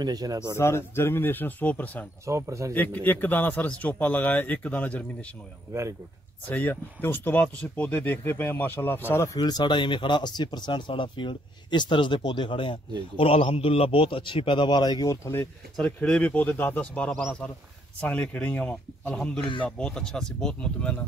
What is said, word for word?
Sir germination सौ percent सौ percent एक एक दाना सर चोपा लगाया एक दाना जर्मीनेशन होया वेरी गुड सही है। तो उस तो बाद तुसी पौधे देखते पे हैं माशाल्लाह सारा फील्ड साड़ा इवें खड़ा अस्सी परसेंट साड़ा फील्ड इस तरह के पौधे खड़े हैं जी, जी। और अल्हम्दुलिल्लाह बहुत अच्छी पैदावार आएगी। और थले सारे खिड़े भी पौधे दस दस बारह बारह साल सांगले खिड़े ही वहाँ अल्हम्दुलिल्लाह बहुत अच्छा सी बहुत मुतमैन।